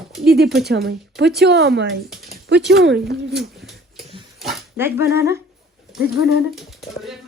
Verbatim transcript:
Іди почомай, почомай, почомай. Дать банана, дать банана.